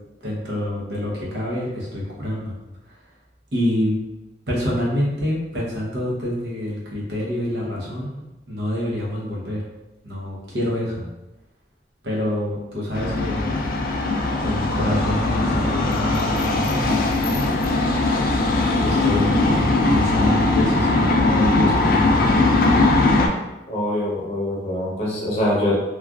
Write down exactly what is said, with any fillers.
dentro de lo que cabe, estoy curando. Y personalmente, pensando desde el criterio y la razón, no deberíamos volver. No quiero eso. Pero tú sabes que en mi corazón estoy en esa decisión. Obvio, obvio, weón. Pues, o sea, yo